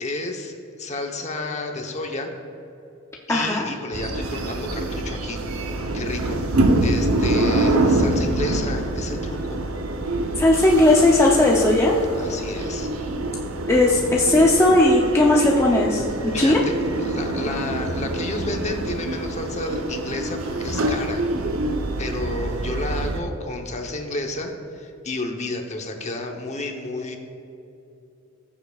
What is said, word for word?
Es salsa de soya y, Ajá. híjole, ya estoy cortando cartucho aquí. Qué rico. Este, salsa inglesa, es el truco. ¿Salsa inglesa y salsa de soya? Así es. ¿Es, es eso y qué más le pones? ¿El Mira, chile? te- la, la- la que ellos venden tiene menos salsa inglesa porque es cara, pero yo la hago con salsa inglesa y olvídate, o sea, queda muy, muy